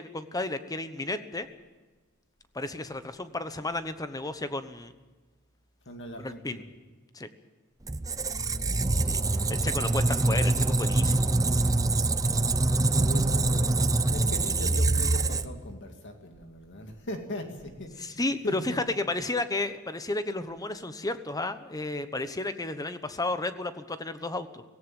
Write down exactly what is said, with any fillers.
con Cadillac, que era inminente, parece que se retrasó un par de semanas mientras negocia con, no, no, con el P I N. Sí. El Checo no puede estar fuera, el Checo es buenísimo. Es que yo con Verstappen, la verdad. sí. sí, pero fíjate que pareciera que pareciera que los rumores son ciertos, ¿ah? ¿eh? Eh, pareciera que desde el año pasado Red Bull apuntó a tener dos autos.